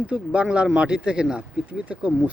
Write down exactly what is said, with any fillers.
কিন্তু বাংলার মাটি থেকে না, পৃথিবী থেকে